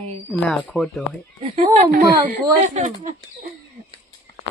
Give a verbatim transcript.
ના ખોટો હોય ઓ માં ગોસુ